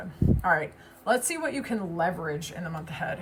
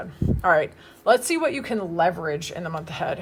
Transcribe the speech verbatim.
All right, let's see what you can leverage in the month ahead.